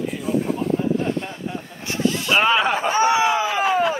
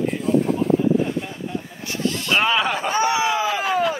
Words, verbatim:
Oh, come on.